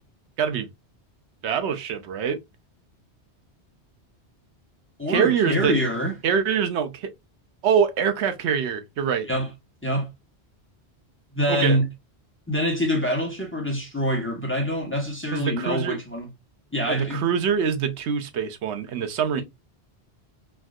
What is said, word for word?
Gotta be Battleship, right? Or Carrier's carrier. The, carrier's no. Ca oh, aircraft carrier. You're right. Yep. Yep. Then, okay. then it's either battleship or destroyer, but I don't necessarily know which one. Yeah, yeah the cruiser is the two space one, and the submarine